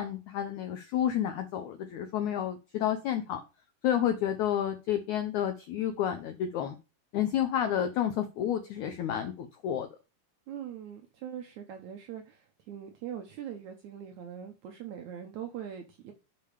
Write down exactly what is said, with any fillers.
他的那个书是拿走了的，只是说没有去到现场。所以会觉得这边的体育馆的这种人性化的政策服务其实也是蛮不错的。嗯，确实感觉是挺挺有趣的一个经历，可能不是每个人都会体验